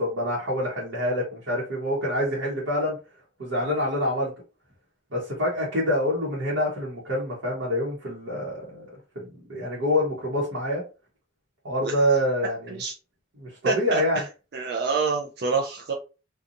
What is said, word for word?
طب انا هحاول احلها لك ومش عارف ايه. هو كان عايز يحل فعلا وزعلان على اللي انا عملته، بس فجأة كده اقول له من هنا اقفل المكالمة، فاهم؟ انا يوم في ال في ال يعني جوه الميكروباص معايا. الحوار ده يعني مش طبيعي يعني. اه بصراحة